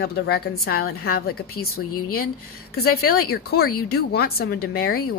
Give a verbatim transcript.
able to reconcile and have like a peaceful union, because I feel like your core, you do want someone to marry, you